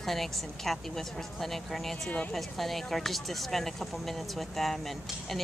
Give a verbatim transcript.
clinics and Kathy Withworth Clinic or Nancy Lopez Clinic, or just to spend a couple minutes with them and, and